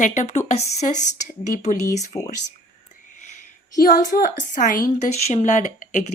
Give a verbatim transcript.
set up to assist the police force. He also signed the Shimla Agreement